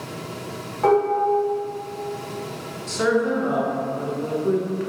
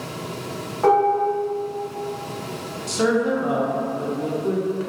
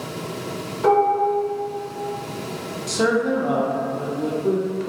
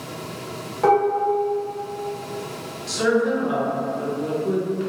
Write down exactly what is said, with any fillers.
Serve them up with, with